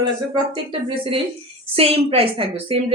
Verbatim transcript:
লাগবে প্রত্যেকটা ড্রেসেরই same price থাকবে সেম